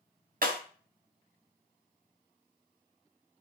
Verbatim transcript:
(no speech)